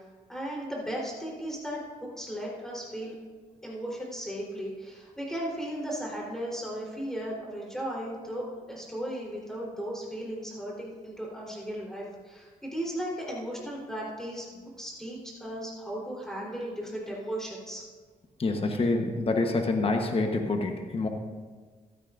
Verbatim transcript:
And the best thing is that books let us feel emotions safely. We can feel the sadness or a fear or a joy through a story without those feelings hurting into our real life. It is like an emotional practice. Books teach us how to handle different emotions. Yes, actually, that is such a nice way to put it. Emo-